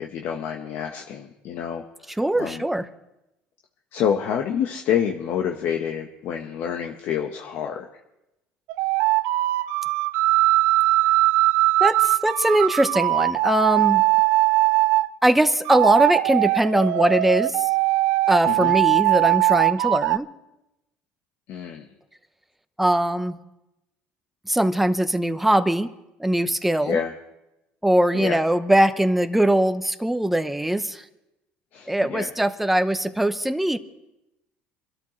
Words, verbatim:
if you don't mind me asking. You know, Sure, um, sure. so how do you stay motivated when learning feels hard? That's that's an interesting one. Um, I guess a lot of it can depend on what it is, uh, for Mm-hmm. me that I'm trying to learn. Mm, Um, Sometimes it's a new hobby, a new skill, yeah, or, you yeah. know, back in the good old school days, it was Yeah. stuff that I was supposed to need.